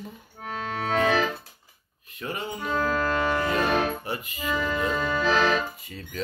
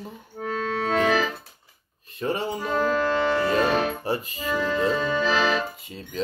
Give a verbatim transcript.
Все равно я отсюда тебя